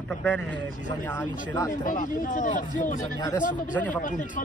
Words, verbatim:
Sta bene, bisogna vincere l'altra, bisogna, adesso bisogna fare punti.